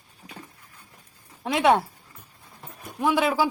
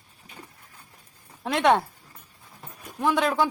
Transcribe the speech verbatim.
Anita ಮುಂದ್ರೆ ಹಿಡ್ಕೊಂತ